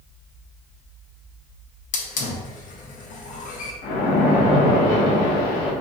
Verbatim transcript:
(no speech)